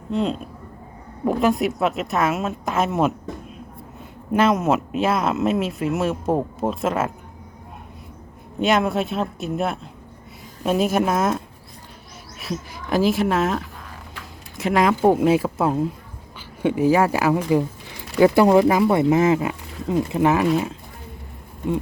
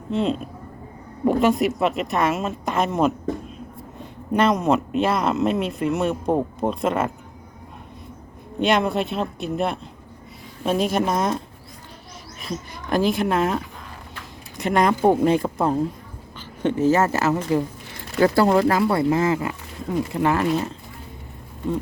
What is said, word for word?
ปลูกตั้งสิบกว่ากระถางมันตายหมดเน่าหมดหญ้าไม่มีฝีมือปลูกพวกสลัดหญ้าไม่ค่อยชอบกินด้วยอันนี้คะน้าอันนี้คะน้าคะน้าปลูกในกระป๋องเดี๋ยวย่าจะเอาให้ดูเราต้องรดน้ำบ่อยมากอ่ะคะน้าอันเนี้ย